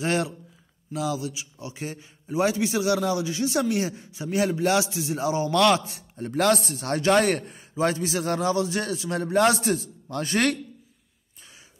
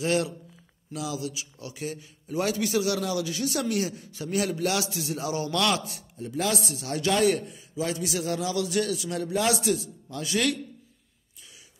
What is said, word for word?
غير ناضج. أوكي، الوايت بيست الغير ناضجة شو نسميها؟ نسميها البلاستز، الأرومات، البلاستز هاي جاية. الوايت بيست الغير ناضجة اسمها البلاستز، ماشي؟